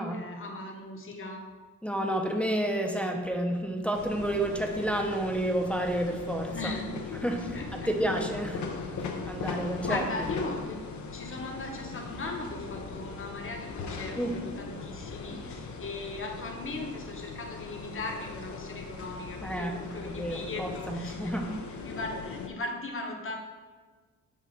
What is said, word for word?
eh, ama la musica? No, no, per me sempre, un tot numero di concerti l'anno li devo fare per forza. A te piace andare a concerti? Io ci sono andata, c'è stato un anno che ho fatto una marea di concerti, mm. tantissimi, e attualmente sto cercando di limitarmi per una questione economica, perché eh, i biglietti mi partivano da